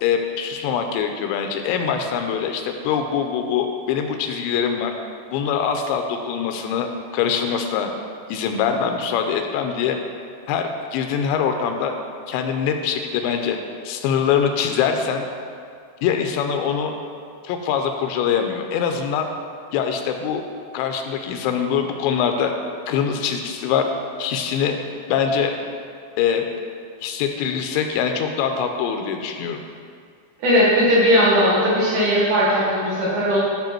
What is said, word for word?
Eee, susmamak gerekiyor bence. En baştan böyle işte bu, bu, bu, bu, benim bu çizgilerim var. Bunlara asla dokunulmasını, karışılmasına izin vermem, müsaade etmem diye her girdiğin her ortamda kendini net bir şekilde bence sınırlarını çizersen diğer insanlar onu çok fazla kurcalayamıyor. En azından ya işte bu karşındaki insanın böyle bu konularda kırmızı çizgisi var hissini bence e, hissettirirsek yani çok daha tatlı olur diye düşünüyorum. Evet, bir de bir yandan da bir şey yaparken bu sefer o